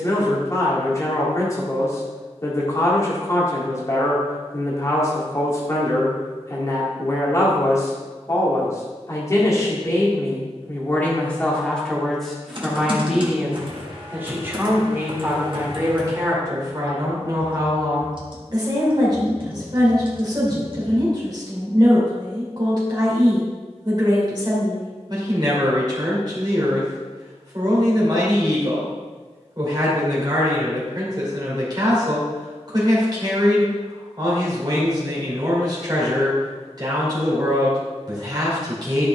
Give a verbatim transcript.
Mills replied with general principles that the cottage of content was better than the palace of cold splendor, and that where love was, all was. I did as she bade me, rewarding myself afterwards for my obedience, and she charmed me out of my braver character for I don't know how long. The same legend has furnished the subject of an interesting no play called Tyee, the Great Assembly. But he never returned to the earth, for only the mighty eagle, who had been the guardian of the princess and of the castle, could have carried on his wings the enormous treasure down to the world with half decayed